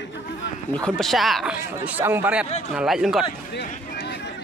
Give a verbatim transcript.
มีคนประชาสั่งบาร์เรตน่าไล่ลงก่อน